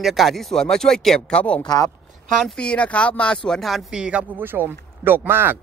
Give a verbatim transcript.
บรรยากาศที่สวนมาช่วยเก็บครับผมครับทานฟรีนะครับมาสวนทานฟรีครับคุณผู้ชมดกมาก